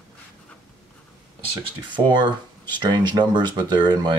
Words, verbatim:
sixty-four. Strange numbers, but they're in my